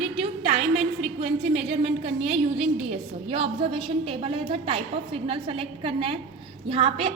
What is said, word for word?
Amplitude time and frequency measurement करनी है using DSO. ये ऑब्जर्वेशन टेबल है, इधर टाइप ऑफ सिग्नल सेलेक्ट करना है। यहाँ पे